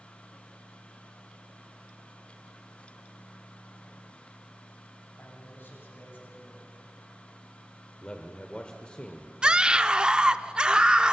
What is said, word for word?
Levin had watched the scene.